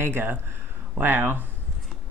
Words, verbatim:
There you go. Wow.